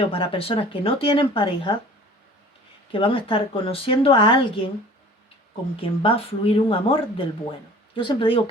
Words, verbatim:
Para personas que no tienen pareja, que van a estar conociendo a alguien con quien va a fluir un amor del bueno. Yo siempre digo que